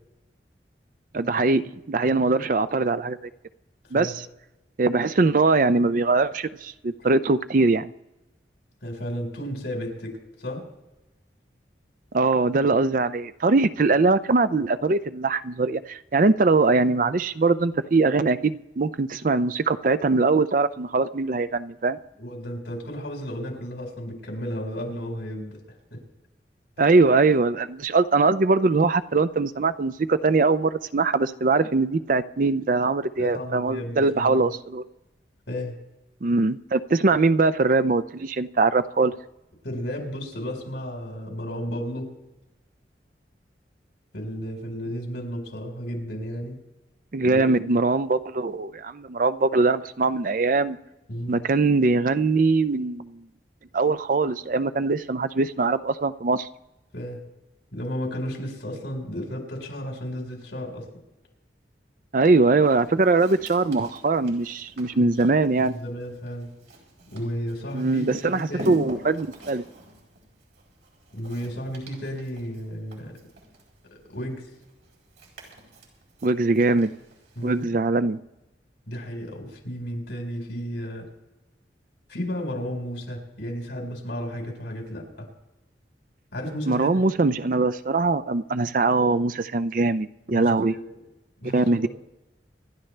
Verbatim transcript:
ده حقيقي، ده حقيقي، انا ما اقدرش اعترض على حاجه زي كده. بس بحس ان هو يعني ما بيغيرش في طريقته كتير يعني. يعني فعلا تون ثابت كده، صح؟ اه، ده اللي قصدي عليه، طريقه ال- انا بتكلم عن طريقه اللحن، طريقه. يعني انت لو يعني معلش برضه، انت في اغاني اكيد ممكن تسمع الموسيقى بتاعتها من الاول تعرف ان خلاص مين اللي هيغني، فاهم؟ هو ده انت تكون حافظ الاغنيه كلها اصلا، بتكملها من قبل ما هو يبدا. ايوه، ايوه، مش قصد... انا قصدي برضه اللي هو حتى لو انت سمعت موسيقى تانية اول مره تسمعها، بس تبقى عارف ان دي بتاعت مين، بتاعت عمرو بتاعت دياب، عمرو فاهم قصدي؟ دياب ده اللي بحاول بالظبط. اوصله. فاهم. امم طب تسمع مين بقى في الراب؟ ما قلتليش انت على الراب خالص. في الراب بص بسمع مروان بابلو، في ال- في اللذيذ منه بصراحه جدا يعني. جامد مروان بابلو يا عم، مروان بابلو ده انا بسمعه من ايام مم. ما كان بيغني، من من الاول خالص، ايام ما كان لسه ما حدش بيسمع راب اصلا في مصر. فاهم. لما ما كانوش لسه اصلا الراب ده اتشهر عشان الناس دي تتشهر اصلا. ايوه، ايوه، على فكره الراب اتشهر مؤخرا، مش مش من زمان من يعني. زمان فعلا. وصاحبي مم. فيه بس انا تاني تاني حسيته فاز مختلف. وصاحبي فيه تاني آه، ويجز. ويجز جامد، مم. ويجز عالمي. دي حقيقة. وفي مين تاني؟ في آه، في بقى مروان موسى، يعني ساعات بسمع له حاجات وحاجات لأ. عارف موسى مروان سام؟ موسى، مش انا بصراحه، انا ساعه موسى سام جامد يا موسى لهوي. جامد جامد.